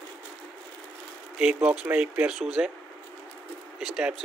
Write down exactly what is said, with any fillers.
एक बॉक्स में एक पेयर शूज़ है, इस टाइप से